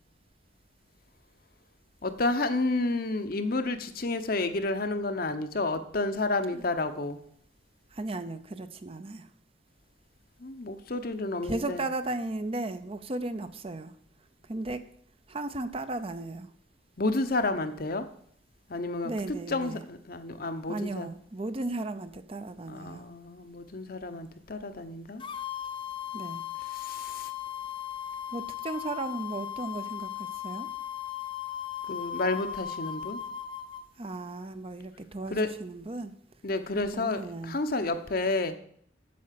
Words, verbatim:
어떤 한 인물을 지칭해서 얘기를 하는 건 아니죠? 어떤 사람이다라고. 아니 아니요. 그렇진 않아요. 목소리는 없는데. 계속 따라다니는데 목소리는 없어요. 근데 항상 따라다녀요. 모든 사람한테요? 아니면 네네, 특정 사, 아, 모든 아니요. 사람? 모든 사람한테 따라다녀요. 아, 모든 사람한테 따라다닌다? 네. 뭐 특정 사람은 뭐 어떤 거 생각했어요? 그 말 못하시는 분? 아, 뭐 이렇게 도와주시는 그래, 분? 네, 그래서 네. 항상 옆에